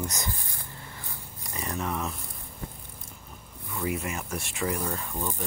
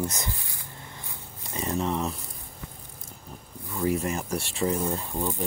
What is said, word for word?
and uh, revamp this trailer a little bit.